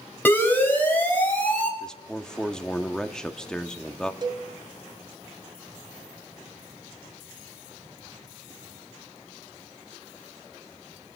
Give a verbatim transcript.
This poor forsworn wretch upstairs will die.